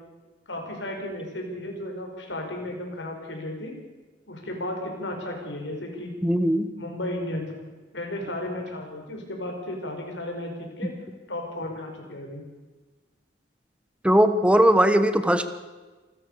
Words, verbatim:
काफ़ी सारी टीम ऐसे भी है जो है ना स्टार्टिंग में एकदम खराब खेल रही थी, उसके बाद कितना अच्छा किए, जैसे कि हम्म। मुंबई इंडियंस पहले सारे मैच हार रही थी, उसके बाद से सारे के सारे मैच जीत के टॉप फोर में आ चुके हैं अभी। टॉप फोर में भाई अभी तो फर्स्ट